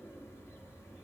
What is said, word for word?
(no speech)